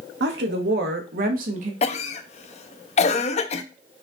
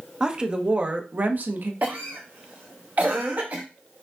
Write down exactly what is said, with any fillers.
After the war, Remsen came...